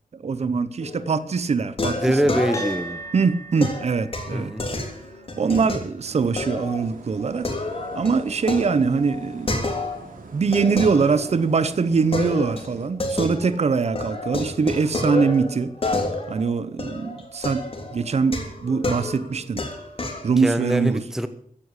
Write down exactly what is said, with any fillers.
O zamanki işte patrisiler. patrisiler. Derebey diyelim. Hı, hı, evet, evet. Onlar savaşıyor ağırlıklı olarak. Ama şey yani hani bir yeniliyorlar. Aslında bir başta bir yeniliyorlar falan. Sonra tekrar ayağa kalkıyorlar. İşte bir efsane miti. Hani o sen geçen bu bahsetmiştin. Kendilerini bir